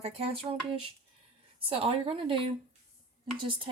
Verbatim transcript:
a casserole dish. So all you're going to do is just take